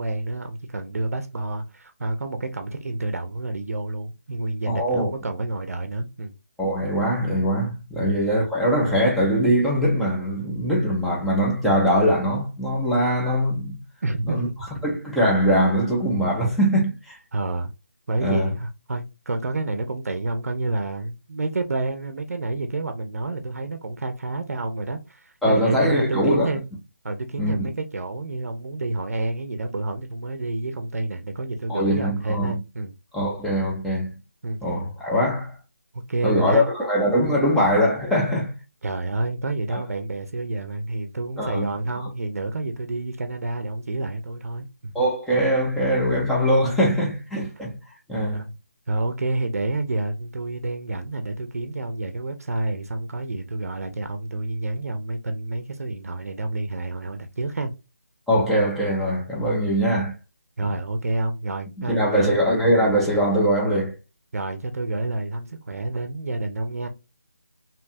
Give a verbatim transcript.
quen nữa, ông chỉ cần đưa passport, ờ, có một cái cổng check-in tự động là đi vô luôn, nguyên gia đình nó không có Ồ, cần phải ngồi đợi nữa. Ừm. ồ hay quá, hay quá. Tại vì vậy khỏe rất là khỏe, tại vì đi có nít mà nít là mệt mà nó chờ đợi là nó nó la nó nó nó ràm ràm nữa tôi cũng mệt lắm. Ờ, bởi Ờ, vì thôi, còn có cái này nó cũng tiện ông, coi như là mấy cái plan, mấy cái nãy giờ kế hoạch mình nói là tôi thấy nó cũng kha khá cho ông rồi đó. Để ờ tôi để thấy bữa nào tôi đủ kiếm rồi đó. thêm, ờ tôi kiếm Ừ. thêm mấy cái chỗ như ông muốn đi Hội An cái gì đó, bữa hổm tôi cũng mới đi với công ty nè, để có gì tôi Ồ vậy gửi cho hả? ông Ờ, thêm ha. Ừ. ok ok. Ừ. Ồ hay quá. Ok Tôi vậy gọi ra ha. cái này là đúng đúng bài đó. Trời ơi, có gì đâu, bạn bè xưa giờ mà, thì tôi cũng Sài Ờ, Gòn không, thì nữa có gì tôi đi Canada để ông chỉ lại cho tôi thôi. Ừ. ok ok rồi welcome luôn. Ờ, Rồi, rồi ok, thì để giờ tôi đang rảnh nè, để tôi kiếm cho ông vài cái website, xong có gì tôi gọi lại cho ông, tôi nhắn cho ông mấy tin mấy cái số điện thoại này để ông liên hệ hoặc họ đặt trước ha. ok ok rồi cảm ơn nhiều nha. Rồi ok ông, rồi Khi à, nào về Sài rồi Gòn, khi nào về Sài Gòn tôi gọi em liền. rồi cho tôi gửi lời thăm sức khỏe đến gia đình ông nha.